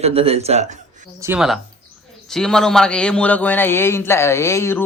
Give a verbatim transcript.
తెలుసా చీమల చీమలు మనకి ఏ మూలకు పోయినా ఏ ఇంట్లో ఏ